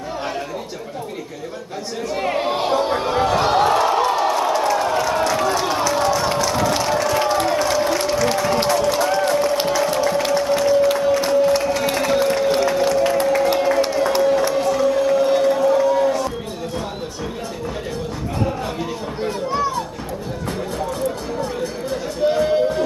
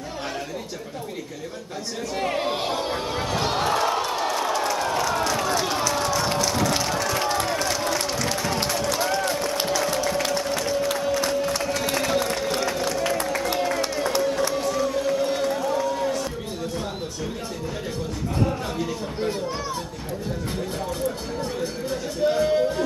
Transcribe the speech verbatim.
A la derecha periférica, levanta el cerro. Viene con